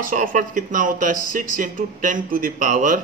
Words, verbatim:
mass of earth कितना होता है, six into ten to the power